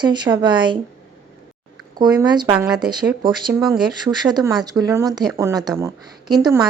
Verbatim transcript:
সবাই কই মাছ বাংলাদেশের পশ্চিমবঙ্গের সুস্বাদু মাছগুলোর মধ্যে অন্যতম, কিন্তু